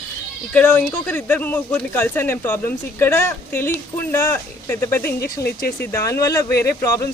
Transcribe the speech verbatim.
ఇక్కడ ఇంకొకరు ఇద్దరు ముగ్గురిని కలిసాను నేను ప్రాబ్లమ్స్. ఇక్కడ తెలియకుండా పెద్ద పెద్ద ఇంజక్షన్లు ఇచ్చేసి దానివల్ల వేరే ప్రాబ్లమ్స్